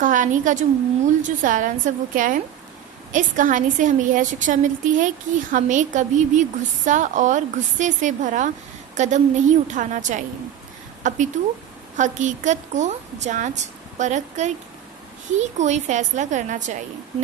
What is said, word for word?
कहानी का जो मूल जो सारांश है वो क्या है? इस कहानी से हमें यह शिक्षा मिलती है कि हमें कभी भी गुस्सा और गुस्से से भरा कदम नहीं उठाना चाहिए, अपितु हकीकत को जांच परख कर ही कोई फैसला करना चाहिए।